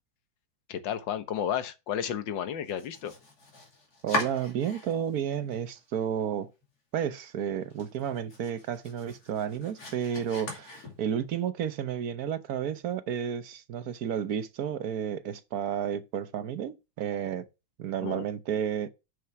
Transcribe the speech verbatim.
¿Qué tal, Juan? ¿Cómo vas? ¿Cuál es el último anime que has visto? Hola, bien, todo bien. Esto, pues, eh, últimamente casi no he visto animes, pero el último que se me viene a la cabeza es, no sé si lo has visto, eh, Spy por Family. Eh, Ujú. Normalmente